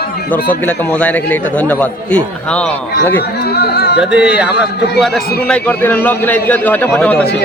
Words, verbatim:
দর্শক গিলাকে মজায় রাখলে এটা ধন্যবাদ কি হ্যাঁ নাকি যদি আমরা টুকুয়াতে শুরু নাই করতে লোক গিলা হয়তো